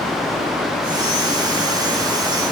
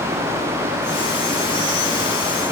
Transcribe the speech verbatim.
(no speech)